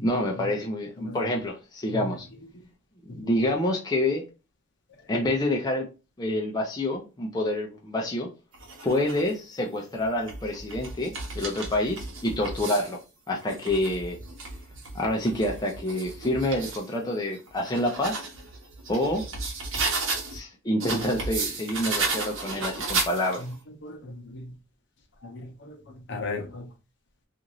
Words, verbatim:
No, me parece muy bien. Por ejemplo, sigamos. Digamos que en vez de dejar el, el vacío, un poder vacío, puedes secuestrar al presidente del otro país y torturarlo hasta que, ahora sí que hasta que firme el contrato de hacer la paz o intentas seguir negociando con él así con palabras. A ver,